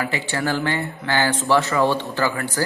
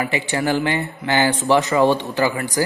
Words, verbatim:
Take channel में मैं सुभाष रावत उत्तराखंड से।